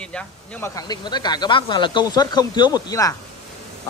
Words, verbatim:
nhá. Nhưng mà khẳng định với tất cả các bác rằng là công suất không thiếu một tí nào.